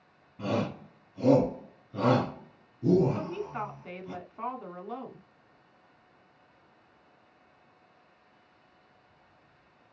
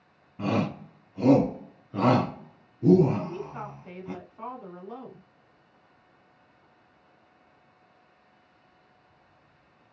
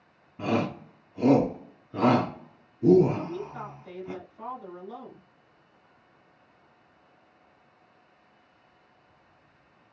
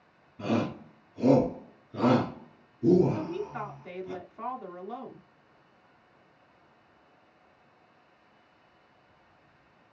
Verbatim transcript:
He thought they'd let Father alone.